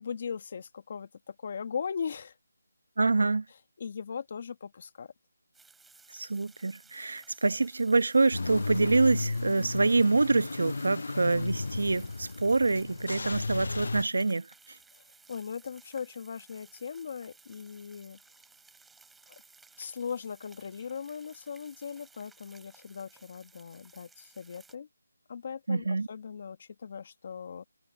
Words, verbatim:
будился из какого-то такой агонии. Ага. И его тоже попускают. Супер. Спасибо тебе большое, что поделилась, э, своей мудростью, как, э, вести споры и при этом оставаться в отношениях. Ой, ну это вообще очень важная тема и сложно контролируемая на самом деле, поэтому я всегда очень рада дать советы об этом, Мгм. особенно учитывая, что